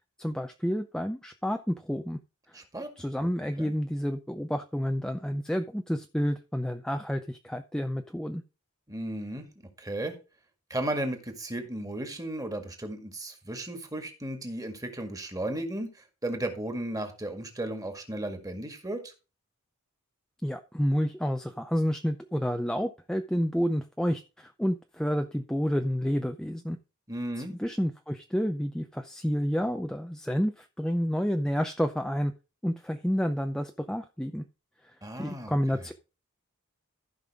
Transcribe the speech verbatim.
zum Beispiel beim Spatenproben. Zusammen Spatenproben, okay. ergeben diese Beobachtungen dann ein sehr gutes Bild von der Nachhaltigkeit der Methoden. Mhm, okay. Kann man denn mit gezielten Mulchen oder bestimmten Zwischenfrüchten die Entwicklung beschleunigen, damit der Boden nach der Umstellung auch schneller lebendig wird? Ja, Mulch aus Rasenschnitt oder Laub hält den Boden feucht und fördert die Bodenlebewesen. Mhm. Zwischenfrüchte wie die Fassilia oder Senf bringen neue Nährstoffe ein und verhindern dann das Brachliegen. Die Ah, okay. Kombination